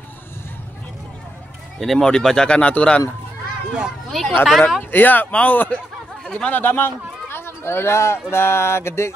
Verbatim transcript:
Ini mau dibacakan aturan. Iya. Aturan. Iya, mau. Gimana Damang? Udah udah gede.